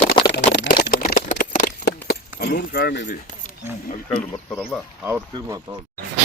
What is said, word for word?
ಅನ್ನೋದು ಕಾರಣ ಇದೆ. ಅಧಿಕಾರಿಗಳು ಬರ್ತಾರಲ್ಲ ಅವ್ರ ತೀರ್ಮಾನ